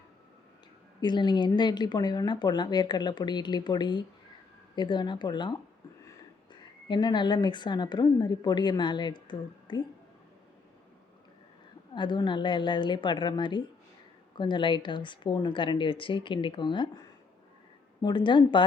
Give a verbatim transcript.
இதில் நீங்கள் எந்த இட்லி பொடி வேணால் போடலாம். வேர்க்கடலை பொடி, இட்லி பொடி எது வேணால் போடலாம். எண்ணெய் நல்லா மிக்ஸ் ஆன அப்புறம் இந்த மாதிரி பொடியை மேலே எடுத்து ஊற்றி அதுவும் நல்லா எல்லா இதுலேயும் படுற மாதிரி கொஞ்சம் லைட்டாக ஸ்பூனு கரண்டி வச்சு கிண்டிக்கோங்க. முடிஞ்சால் பா